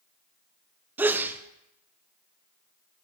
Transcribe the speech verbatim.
(no speech)